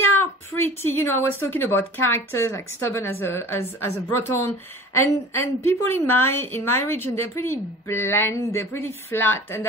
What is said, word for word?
They are pretty, you know, I was talking about characters like stubborn as a as as a Breton, and and people in my in my region, they're pretty bland, they're pretty flat, and